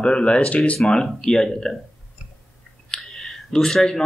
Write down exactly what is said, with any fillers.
पर wire steel इस्तेमाल किया जाता है। दूसरा